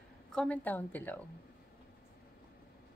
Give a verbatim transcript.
Comment down below.